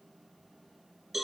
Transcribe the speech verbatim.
(no speech)